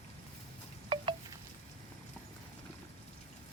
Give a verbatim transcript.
(no speech)